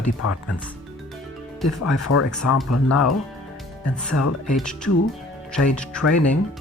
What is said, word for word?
departments. If I, for example, now in cell H two change training